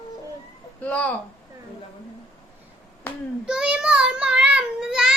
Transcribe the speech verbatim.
ল তুমি মোর মরম